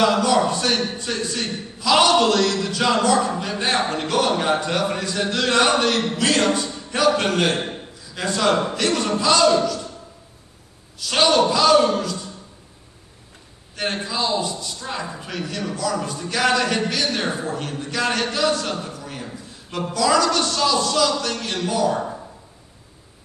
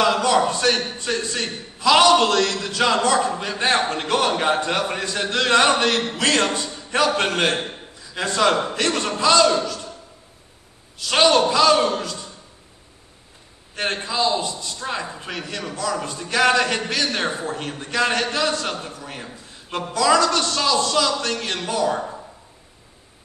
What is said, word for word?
John Mark. You see, see, see, Paul believed that John Mark had wimped out when the going got tough, and he said, dude, I don't need wimps helping me. And so he was opposed. So opposed that it caused strife between him and Barnabas, the guy that had been there for him, the guy that had done something for him. But Barnabas saw something in Mark